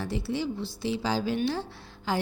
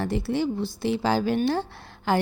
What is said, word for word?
দেখলে বুঝতেই পারবেন না। আর